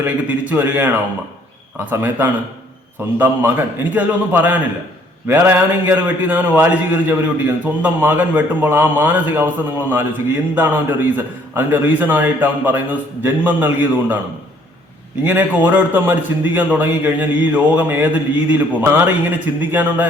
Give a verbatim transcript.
ിലേക്ക് തിരിച്ചു വരികയാണ് അമ്മ. ആ സമയത്താണ് സ്വന്തം മകൻ, എനിക്കതിലൊന്നും പറയാനില്ല, വേറെ ആരെയും കയറി വെട്ടി ഞാൻ വാലിച്ച് കയറി ചവരി വെട്ടിക്കുന്നത്, സ്വന്തം മകൻ വെട്ടുമ്പോൾ ആ മാനസിക അവസ്ഥ നിങ്ങളൊന്ന് ആലോചിക്കുക. എന്താണ് അവൻ്റെ റീസൺ? അതിൻ്റെ റീസണായിട്ട് അവൻ പറയുന്നത് ജന്മം നൽകിയത് കൊണ്ടാണെന്ന്. ഇങ്ങനെയൊക്കെ ഓരോരുത്തന്മാർ ചിന്തിക്കാൻ തുടങ്ങിക്കഴിഞ്ഞാൽ ഈ ലോകം ഏത് രീതിയിൽ പോകും? ആരും ഇങ്ങനെ ചിന്തിക്കാനുണ്ടായ